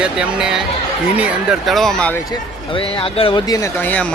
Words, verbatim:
તેમને ઘીની અંદર તળવામાં આવે છે. હવે અહીંયા આગળ વધીએ ને તો અહીંયા